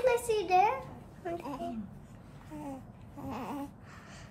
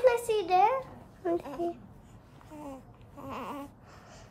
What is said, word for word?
Let's see there. Okay.